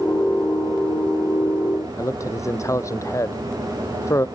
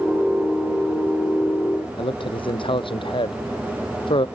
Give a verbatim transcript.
I looked at his intelligent head. For